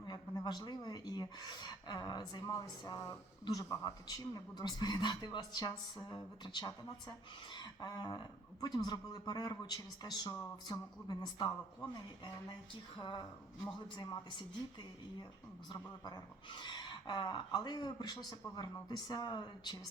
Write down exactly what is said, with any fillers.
якби неважливе і е, займалися дуже багато чим, не буду розповідати, у вас час е, витрачати на це. Е, потім зробили перерву через те, що в цьому клубі не стало коней, е, на яких е, могли б займатися діти, і ну, зробили перерву. Е, але прийшлося повернутися через